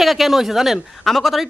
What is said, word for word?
টাকা কেন হয়েছে জানেন? আমার কথাটা